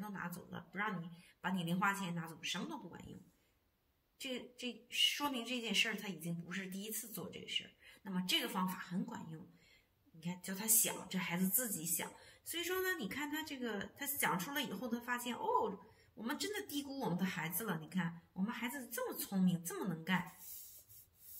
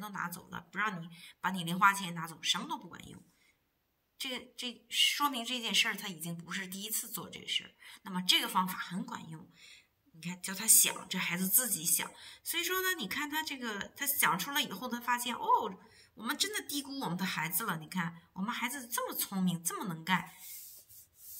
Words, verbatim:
都拿走了，不让你把你零花钱拿走，什么都不管用。这个这说明这件事儿他已经不是第一次做这个事儿，那么这个方法很管用。你看，叫他想，这孩子自己想，所以说呢，你看他这个他想出来以后，他发现哦，我们真的低估我们的孩子了。你看，我们孩子这么聪明，这么能干。